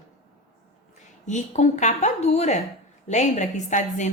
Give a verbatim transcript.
E com capa dura. Lembra que está dizendo